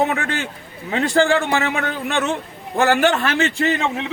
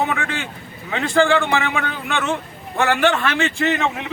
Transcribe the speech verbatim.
Komatireddy minister గారు మన ఉన్నారు, వాళ్ళందరూ హామీ ఇచ్చి నాకు